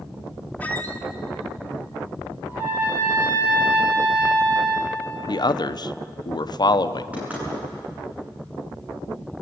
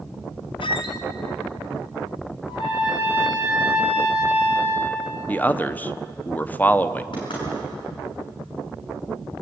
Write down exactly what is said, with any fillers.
The others, who were following,